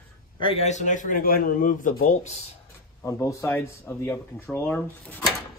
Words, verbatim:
All right, guys, so next we're going to go ahead and remove the bolts on both sides of the upper control arms.